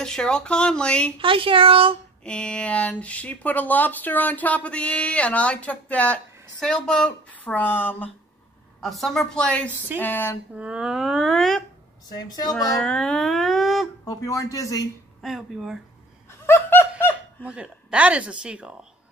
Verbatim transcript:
Cheryl Conley. Hi, Cheryl. And she put a lobster on top of the E, and I took that sailboat from a summer place. See? And same sailboat. Hope you aren't dizzy. I hope you are. Look at that. Is a seagull.